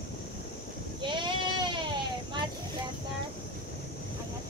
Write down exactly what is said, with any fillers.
Yay! Much better. Angat